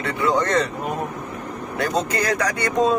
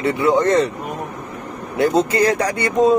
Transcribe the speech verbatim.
Dia duduk kan. Oh. Naik bukit eh tadi pun